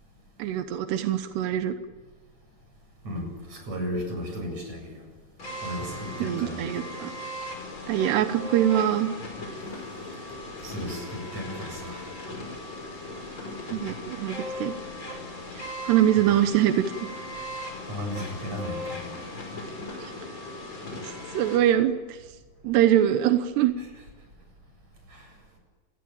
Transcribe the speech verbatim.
ありがとう。私も救われる。うん、救われる人の一人にしてあげるよ。俺が救ってうん、ありがとう。あ、いやー、かっこいいわ。すぐ救ってやるからさ。早く来て。鼻水直して早く来て。鼻水かけらない。すごいよ。大丈夫。